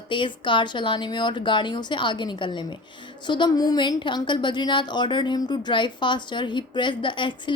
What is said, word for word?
तेज़ कार चलाने में और गाड़ियों से आगे निकलने में। So the moment uncle Badrinath ordered him to drive faster he pressed the accelerator